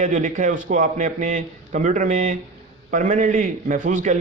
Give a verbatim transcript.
जो लिखा है उसको आपने अपने कंप्यूटर में परमानेंटली महफूज कर